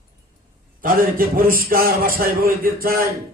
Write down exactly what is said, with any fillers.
তাদেরকে পরিষ্কার ভাষায় বলে দিতে চাই,